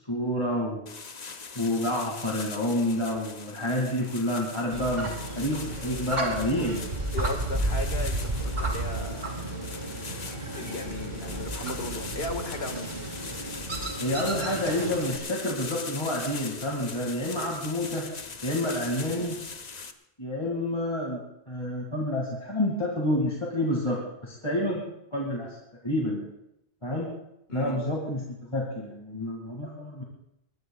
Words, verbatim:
صورة و... وجعفر العمدة والحاجات دي كلها. انت عارف بقى تاريخ تاريخ بقى ايه؟ ايه اكتر حاجة انت اتفرجت عليها يعني عند محمد رمضان؟ ايه اول حاجة عملها؟ هي اول حاجة هي مش فاكر بالظبط ان هو قديم، فاهم ازاي؟ يا اما عبد موتة يا اما الالماني يا اما آه، قلب الاسد، حاجة من التلاتة دول مش فاكر ايه بالظبط، بس تقريبا قلب الاسد تقريبا، فاهم؟ لا امم بالظبط مش متذكر يعني الموضوع